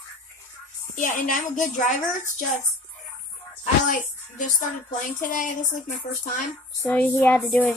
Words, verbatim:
Yeah, and I'm a good driver. It's just I like just started playing today. This is like my first time. So he had to do his